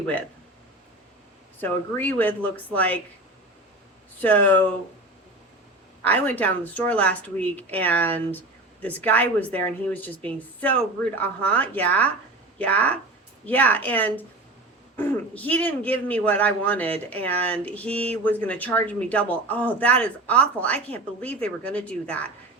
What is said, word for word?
with. So agree with looks like, so I went down to the store last week and this guy was there and he was just being so rude. Uh-huh, yeah, yeah, yeah. And he didn't give me what I wanted and he was going to charge me double. Oh, that is awful. I can't believe they were going to do that.